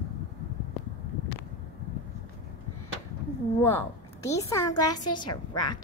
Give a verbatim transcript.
Whoa, these sunglasses are rocking.